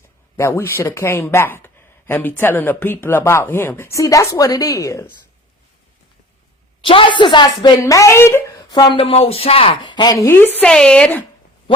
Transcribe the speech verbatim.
that we should have came back and be telling the people about him. See, that's what it is. Choices has been made from the Most High. And he said,